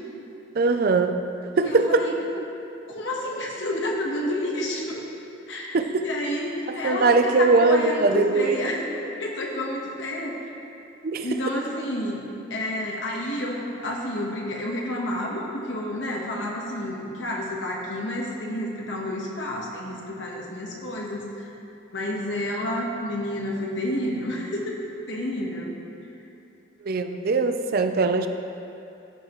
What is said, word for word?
Aham. Aí eu falei: "Como assim vai sentar, tá dando lixo?". E aí A ela: "Você sandália que tá eu com amo olhando tá muito dentro do feia". lixo. Você ficou muito feia. Então assim, eh, aí eu assim, eu briga eu reclamava, porque eu, né, falava assim: "Cara, você tá aqui, mas você tem que respeitar o meu espaço, tem que respeitar as minhas coisas". Mas ela, menina, foi terrível, terrível. Meu Deus do céu, então ela